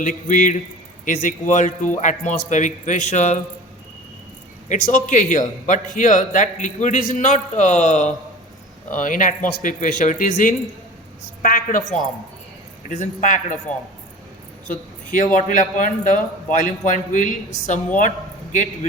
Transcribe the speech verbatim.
liquid is equal to atmospheric pressure. It's okay here, but here that liquid is not uh, uh, in atmospheric pressure, it is in packed form. It is in packed form. So here what will happen, the boiling point will somewhat get